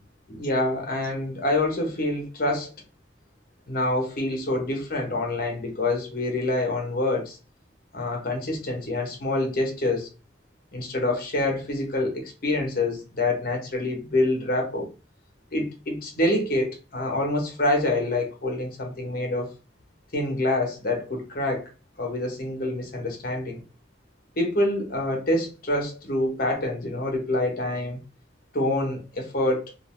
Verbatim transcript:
Yeah, and I also feel trust now feels so different online because we rely on words, uh, consistency, and small gestures instead of shared physical experiences that naturally build rapport. It, it's delicate, uh, almost fragile, like holding something made of thin glass that could crack uh, with a single misunderstanding. People uh, test trust through patterns, you know, reply time, tone, effort,